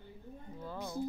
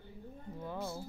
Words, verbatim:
Wow.